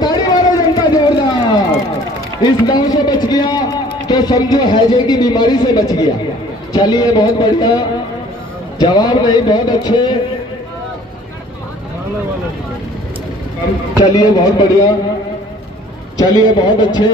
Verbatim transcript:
इस गांव से बच गया तो समझो हैजे की बीमारी से बच गया। चलिए बहुत बढ़िया जवाब नहीं, बहुत अच्छे, चलिए बहुत बढ़िया, चलिए बहुत अच्छे।